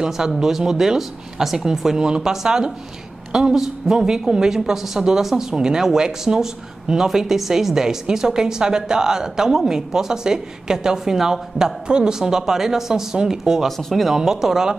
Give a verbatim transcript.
lançado dois modelos, assim como foi no ano passado. Ambos vão vir com o mesmo processador da Samsung, né? O Exynos noventa e seis dez. Isso é o que a gente sabe até, até o momento. Possa ser que até o final da produção do aparelho a Samsung, ou a Samsung não, a Motorola